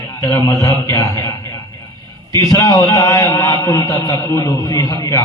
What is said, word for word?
तेरा मजहब क्या है। तीसरा होता है मा कुंता तक़ूलु फी हक़्क़ि